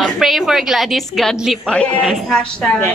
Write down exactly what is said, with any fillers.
Pray for Gladys godly partners. Yes, hashtag.